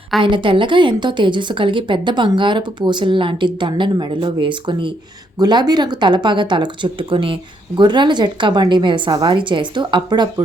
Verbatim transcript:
ఆయన తెల్లగా ఎంతో తేజస్సు కలిగి పెద్ద బంగారపు పూసలు లాంటి దండను మెడలో వేసుకుని గులాబీ రంగు తలపాగా తలకు చుట్టుకుని గుర్రాల జట్కా బండి మీద సవారీ చేస్తూ అప్పుడప్పుడు